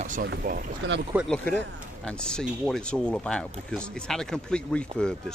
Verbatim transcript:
Outside the bar. Let's go and have a quick look at it and see what it's all about, because it's had a complete refurb this